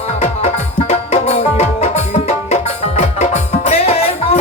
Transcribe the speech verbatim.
(no speech)